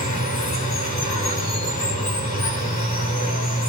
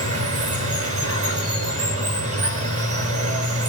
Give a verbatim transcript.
(no speech)